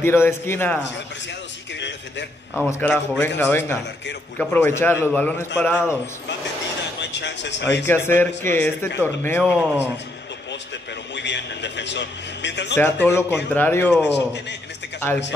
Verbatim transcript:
Tiro de esquina. Vamos, carajo, venga, venga. Hay que aprovechar los balones parados. Hay que hacer que este torneo sea todo lo contrario al